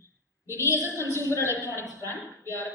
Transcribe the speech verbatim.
B V as a consumer electronics brand, we are